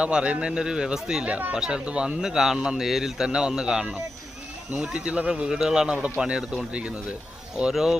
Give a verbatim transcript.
പറയുന്നതിനൊരു വ്യവസ്ഥയില്ല. പക്ഷെ അത് വന്ന് കാണണം, നേരിൽ തന്നെ വന്ന് കാണണം. നൂറ്റി ചില്ലറ വീടുകളാണ് അവിടെ പണിയെടുത്തുകൊണ്ടിരിക്കുന്നത്. ഓരോ